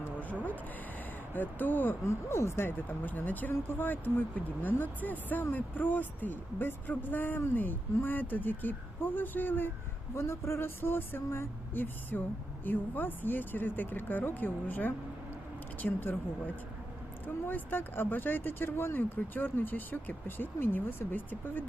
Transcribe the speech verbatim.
розмножувати, то, ну, знаєте, там можна начеренкувати, тому і подібне. Ну, це самий простий, безпроблемний метод, який положили, воно проросло саме і все. І у вас є через декілька років вже чим торгувати. Тому ось так, а бажаєте червоної, ікру чорну чи щуки, пишіть мені в особисті повідомлення.